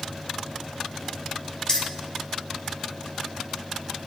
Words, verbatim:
(no speech)